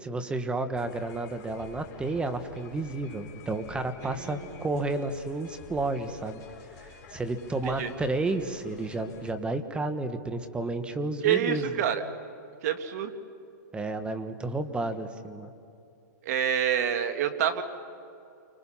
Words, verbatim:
Se você joga a granada dela na teia, ela fica invisível. Então o cara passa correndo assim e explode, sabe? Se ele tomar Entendi. três, ele já, já dá I K nele, principalmente os Que zumbis. isso, cara? Que absurdo. É, ela é muito roubada, assim, mano. É, eu tava